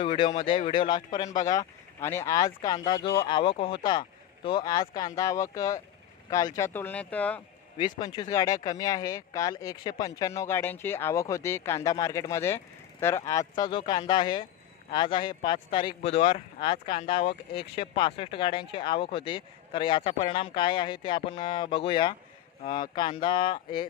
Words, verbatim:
व्हिडिओमध्ये व्हिडिओ लास्टपर्यंत बघा। आणि आज कांदा जो आवक होता तो आज कांदा आवक कालच्या तुलनेत वीस पंचवीस गाड्या कमी आहे। काल एकशे पंच्याण्णव गाड्यांची आवक होती कांदा मार्केटमध्ये। तर आजचा जो कांदा आहे, आज आहे पाच तारीख बुधवार, आज कांदा आवक एकशे पासष्ट गाड्यांची आवक होती। तर याचा परिणाम काय आहे ते आपण बघूया। कांदा ए